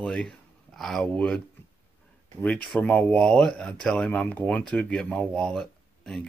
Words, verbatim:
I would reach for my wallet. I'd tell him I'm going to get my wallet and